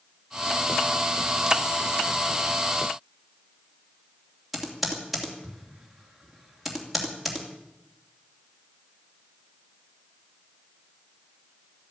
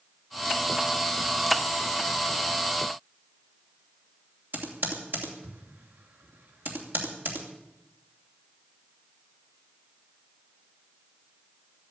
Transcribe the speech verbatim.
(no speech)